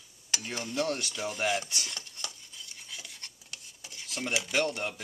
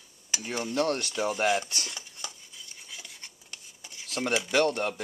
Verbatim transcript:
You'll notice though that some of the buildup